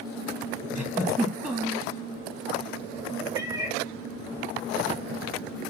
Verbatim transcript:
(no speech)